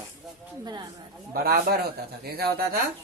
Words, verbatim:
बराबर बराबर होता था। कैसा होता था?